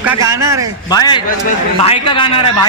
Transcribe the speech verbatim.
का गाना है भाई, भाई का गाना है भाई।